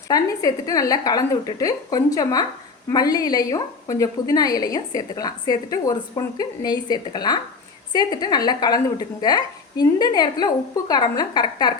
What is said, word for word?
தண்ணி சேர்த்துட்டு நல்லா கலந்து விட்டுட்டு கொஞ்சமாக மல்லி இலையும் கொஞ்சம் புதினா இலையும் சேர்த்துக்கலாம். சேர்த்துட்டு ஒரு ஸ்பூனுக்கு நெய் சேர்த்துக்கலாம். சேர்த்துட்டு நல்லா கலந்து விட்டுக்குங்க. இந்த நேரத்தில் உப்பு காரம்லாம் கரெக்டாக